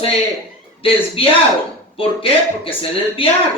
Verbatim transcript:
se desviaron. ¿Por qué? Porque se desviaron.